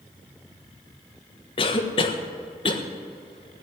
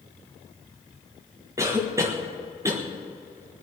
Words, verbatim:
(no speech)